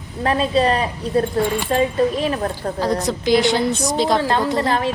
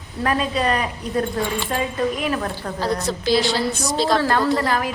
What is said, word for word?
ನನಗೆ ಇದ್ರದ್ದು ರಿಸಲ್ಟ್ ಏನು ಬರ್ತದೆ ಅದಕ್ಕೆ ಸ್ವಲ್ಪ ಪೇಷನ್ಸ್ ಬೇಕಾಗ್ತದೆ. ನಮ್ದು ನಾವೇ